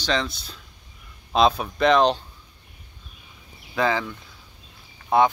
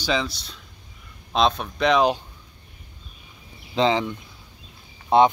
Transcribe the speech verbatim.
cents off of Bell than